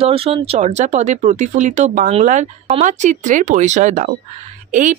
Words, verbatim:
দর্শন চর্যাপদে প্রতিফলিত বাংলার সমাজচিত্রের পরিচয় দাও। এই